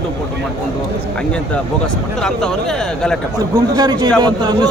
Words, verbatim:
Photo ಮಾಡಿಕೊಂಡು ಹಂಗೆ ಅಂತ ಬೋಗಸ್ ಮಾಡ್ತಾರೆ, ಅಂಥವ್ರಿಗೆ ಗಲಾಟೆ ಮಾಡ್ತಾರೆ.